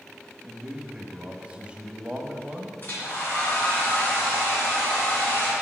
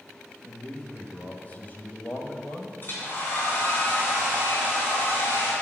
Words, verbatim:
newspaper officers. You belong at one?